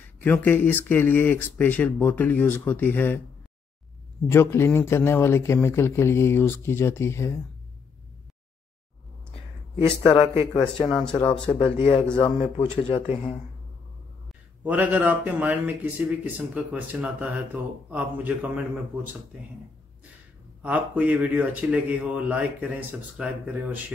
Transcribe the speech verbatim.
क्योंकि इसके लिए एक स्पेशल बोतल यूज़ होती है जो क्लीनिंग करने वाले केमिकल के लिए यूज़ की जाती है। इस तरह के क्वेश्चन आंसर आपसे बल्दिया एग्ज़ाम में पूछे जाते हैं। और अगर आपके माइंड में किसी भी किस्म का क्वेश्चन आता है तो आप मुझे कमेंट में पूछ सकते हैं। आपको ये वीडियो अच्छी लगी हो लाइक करें, सब्सक्राइब करें और शेयर